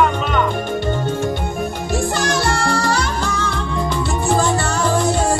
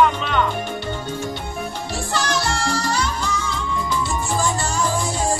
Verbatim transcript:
Allah. Di salam, nikiwa nawe